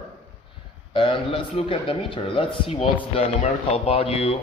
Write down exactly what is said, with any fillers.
And let's look at the meter. Let's see what's the numerical value